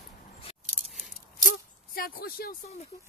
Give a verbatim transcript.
Oh, c'est accroché ensemble.